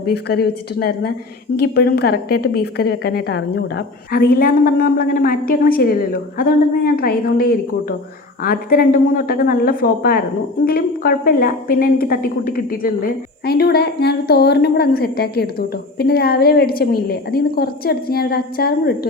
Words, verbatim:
Beef കറി വെച്ചിട്ടുണ്ടായിരുന്നത്. എനിക്കിപ്പോഴും കറക്റ്റായിട്ട് beef കറി വെക്കാനായിട്ട് അറിഞ്ഞുകൂടാ. അറിയില്ല എന്ന് പറഞ്ഞാൽ നമ്മളങ്ങനെ മാറ്റി വെക്കണം ശരിയല്ലല്ലോ. അതുകൊണ്ട് തന്നെ ഞാൻ ട്രൈ ചെയ്തുകൊണ്ടേ ഇരിക്കും കേട്ടോ. ആദ്യത്തെ രണ്ട് മൂന്ന് വട്ടമൊക്കെ നല്ല ഫ്ലോപ്പായിരുന്നു, എങ്കിലും കുഴപ്പമില്ല. പിന്നെ എനിക്ക് തട്ടിക്കൂട്ടി കിട്ടിയിട്ടുണ്ട്. അതിൻ്റെ കൂടെ ഞാനൊരു തോരനും കൂടെ അങ്ങ് സെറ്റാക്കി എടുത്തു കേട്ടോ. പിന്നെ രാവിലെ മേടിച്ച മീനില്ലേ, അതിൽ നിന്ന് കുറച്ചെടുത്ത് ഞാനൊരു അച്ചാറും കൂടെ ഇട്ട്